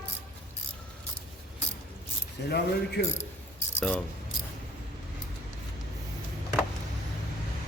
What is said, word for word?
Selamünaleyküm. Tamam.